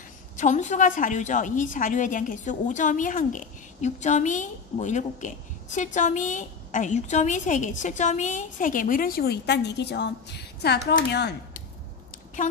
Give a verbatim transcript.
점수가 자료죠. 이 자료에 대한 개수 오 점이 한 개, 육 점이 뭐 일곱 개, 칠 점이 아니 육 점이 세 개, 칠 점이 세 개 뭐 이런 식으로 있다는 얘기죠. 자, 그러면